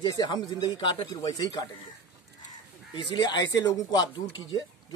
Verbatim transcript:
जैसे हम जिंदगी काटे फिर वैसे ही काटेंगे, इसलिए ऐसे लोगों को आप दूर कीजिए।